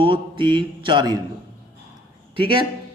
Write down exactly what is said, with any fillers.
दो तीन चार ये लो, ठीक है।